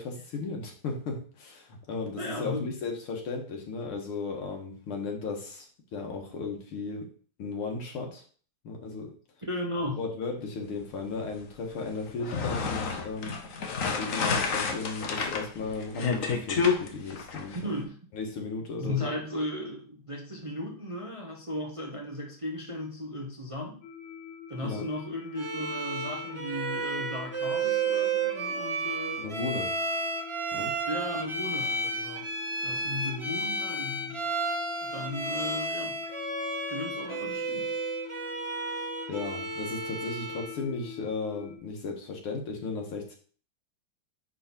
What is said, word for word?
faszinierend. Das naja, ist ja auch nicht selbstverständlich, ne? Also ähm, man nennt das ja auch irgendwie ein One-Shot, ne? Also genau. Wortwörtlich in dem Fall, ne? Ein Treffer einer Fähigkeit und ähm, erstmal Take Two. Hm. Nächste Minute. Das sind so. halt äh, sechzig Minuten, ne? Hast du auch deine sechs Gegenstände zu, äh, zusammen. Dann hast ja. du noch irgendwie so eine Sachen wie äh, Dark Harvest oder so, ne? Und, äh, eine Rune. Ja, ja eine Rune, einfach, genau. Da hast du diese Runen, dann äh, ja, gewinnst du auch einfach das Spiel. Ja, das ist tatsächlich trotzdem nicht, äh, nicht selbstverständlich, ne? Nach sechzig